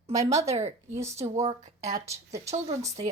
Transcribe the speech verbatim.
my mother used to work at the Children's Theater